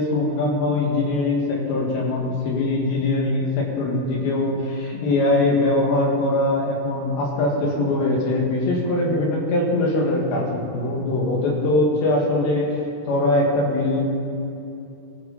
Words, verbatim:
অন্যান্য engineering sector যেমন civil engineering sector দিকেও এআই ব্যবহার করা এখন আস্তে আস্তে শুরু হয়েছে, বিশেষ করে বিভিন্ন ক্যালকুলেশনের কাজে। তো বন্ধু, ওদের তো হচ্ছে আসলে ধরো একটা বিল